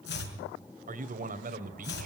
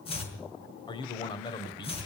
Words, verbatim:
Are you the one I met on the beach?